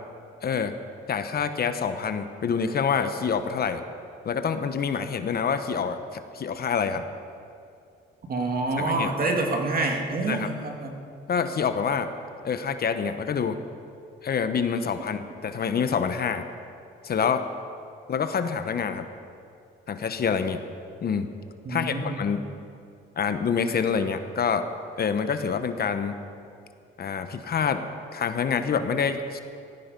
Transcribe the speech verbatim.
เออจ่ายค่าแก๊สสองพันไปดูในเครื่องว่าคีย์ออกไปเท่าไหร่แล้วก็ต้องมันจะมีหมายเหตุด้วยนะว่าคีย์ออกคีย์ออกค่าอะไรครับอ๋อใช่หมายเหตุจะได้ตรวจสอบง่ายโอ้นะครับครับครับก็คีย์ออกแบบว่าเออค่าแก๊สอย่างเงี้ยแล้วก็ดูเออบินมันสองพันแต่ทำไมอันนี้มันสองพันห้าเสร็จแล้วเราก็ค่อยไปถามพนักงานครับถามแคชเชียร์อะไรเงี้ยอืมอืถ้าเหตุผลมันมอ่าดู make sense อะไรเงี้ยก็เออมันก็ถือว่าเป็นการอ่าผิดพลาดทางพนักงานที่แบบไม่ได้